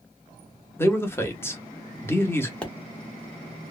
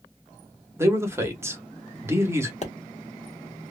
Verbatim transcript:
They were the Fates, deities